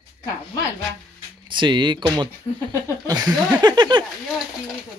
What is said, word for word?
Cabal, va. Sí, como... yo aquí, yo aquí, hijo.